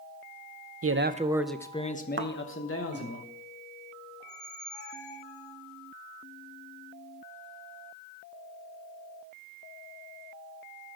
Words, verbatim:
He had afterwards experienced many ups and downs in life.